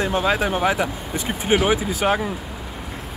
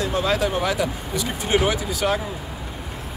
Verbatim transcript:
Immer weiter, immer weiter. Es gibt viele Leute, die sagen,